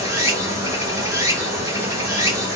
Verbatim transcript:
(no speech)